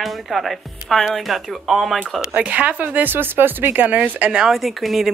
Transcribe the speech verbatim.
I finally thought I finally got through all my clothes. Like half of this was supposed to be Gunners, and now I think we need to